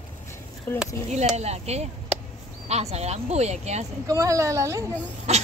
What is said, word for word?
¿Y la de la aquella? Ah, esa gran bulla que hacen. ¿Cómo es la de la leña?